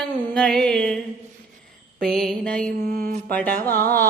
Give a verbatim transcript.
പേനയും പടവാ